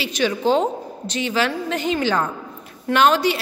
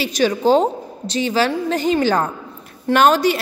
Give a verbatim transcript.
Nature को जीवन नहीं मिला। Now the